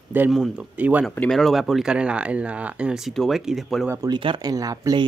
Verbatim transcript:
del mundo. Y bueno, primero lo voy a publicar en, la, en, la, en el sitio web y después lo voy a publicar en la Play